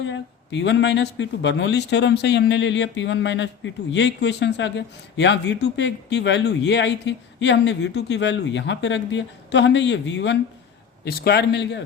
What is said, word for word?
जाएगा P one minus P to, Bernoulli's theorem से ही हमने ले लिया P one minus P to, ये इक्वेशंस आ गया। यहाँ वी टू पे की वैल्यू ये आई थी, ये हमने वी टू की वैल्यू यहाँ पे रख दिया, तो हमें ये वी वन स्क्वायर मिल गया।